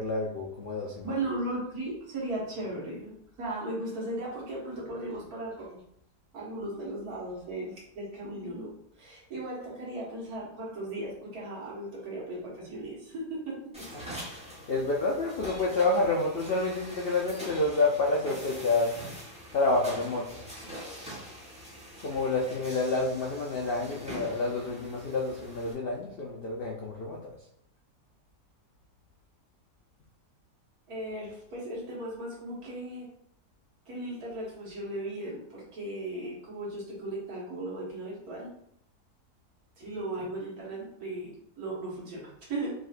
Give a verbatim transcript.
largo, como de dos Bueno, semanas. road trip sería chévere. O sea, me gusta esa idea porque de pronto podríamos parar por algunos de los lados del, del camino, ¿no? Igual tocaría pensar cuántos días, porque ajá, a mí me tocaría pedir vacaciones. Es verdad, pero pues no puede trabajar remoto, solamente es que las empresas da para hacer ya trabajo remoto. Como las primeras, las últimas semanas del año, como las dos últimas y las dos primeras del año, solamente las dejan como remotas. Eh, pues el tema es más como que, que el internet funcione bien, porque como yo estoy conectada como una máquina virtual, si no hay buen internet, me- no, no funciona.